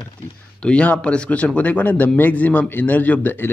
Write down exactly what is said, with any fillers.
तो यहाँ पर इस क्वेश्चन को देखो ना, the maximum energy of the